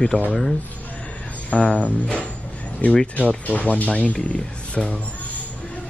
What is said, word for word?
two dollars. Um, it retailed for one ninety, so